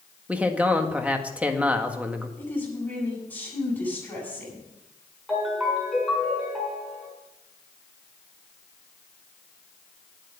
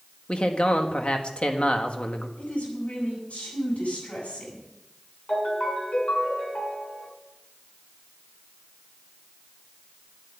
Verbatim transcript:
We had gone perhaps ten miles when the gr- It is really too distressing.